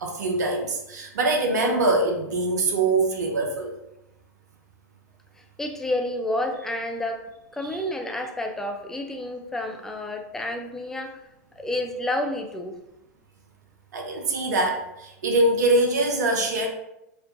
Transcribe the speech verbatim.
a few times, but I remember it being so flavorful. It really was, and the communal aspect of eating from a Tanzania is lovely too. I can see that it encourages a shared